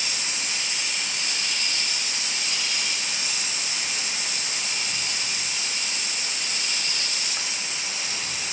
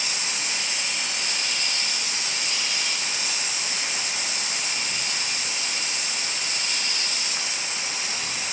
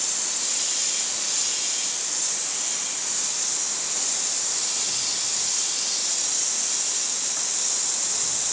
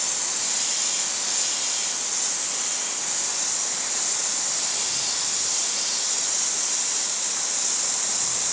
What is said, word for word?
(no speech)